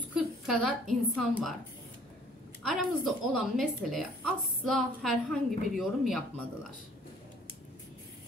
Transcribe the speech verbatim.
kırk kadar insan var. Aramızda olan meseleye asla herhangi bir yorum yapmadılar.